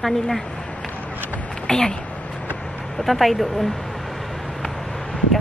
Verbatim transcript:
kanila. Ayan. Punta tayo doon.